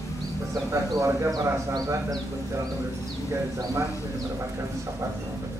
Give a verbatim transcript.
beserta keluarga, para sahabat dan seluruh calon pemerintah hingga zaman saya mendapatkan syafaat.